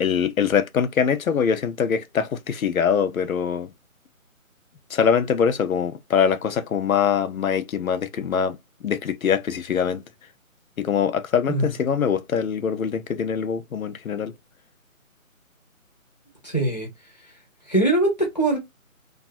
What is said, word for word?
El, el retcon que han hecho, pues yo siento que está justificado, pero solamente por eso, como para las cosas como más, más X, más, descri- más descriptivas específicamente. Y como actualmente Mm, sí como me gusta el world building que tiene el WoW como en general. sí. Generalmente es como